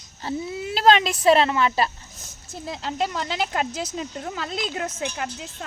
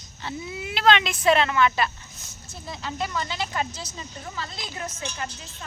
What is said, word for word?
అన్నీ పండిస్తారు అన్నమాట. చిన్న అంటే మొన్ననే కట్ చేసినట్టు మళ్ళీ ఎగురు వస్తాయి, కట్ చేస్తా